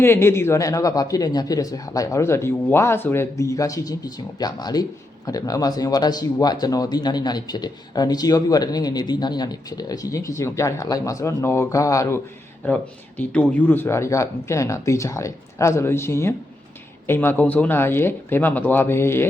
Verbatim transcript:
ဒီနေတီဆိုတာနဲ့အနောက်ကဘာဖြစ်လဲညာဖြစ်လဲဆိုဟာလိုက်ဘာလို့ဆိုတော့ဒီဝါဆိုတဲ့ဒီကရှိချင်းဖြစ်ချင်းကိုပြမှာလေဟုတ်တယ်မလားဥမာဆိုရင်ဝါဒရှိဝကျွန်တော်ဒီနာနီနာနီဖြစ်တယ်အဲ့နီချီရောပြီးဝါတနင်္ဂနွေနေ့ဒီနာနီနာနီဖြစ်တယ်ရှိချင်းဖြစ်ချင်းကိုပြတဲ့ဟာလိုက်မှာဆိုတော့နော်ဂါတို့အဲ့တော့ဒီတိုယူတို့ဆိုတာတွေကဖြစ်နေတာသိကြတယ်အဲ့ဒါဆိုလို့ရှိရင်အိမ်မှာကုံဆုံးတာရဲ့ဘဲမှမသွားပဲရဲ့